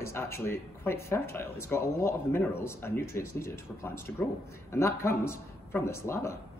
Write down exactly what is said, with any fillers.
It's actually quite fertile. It's got a lot of the minerals and nutrients needed for plants to grow. And that comes from this lava.